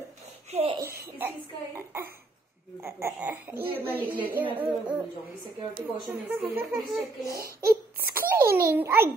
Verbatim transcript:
It's cleaning. I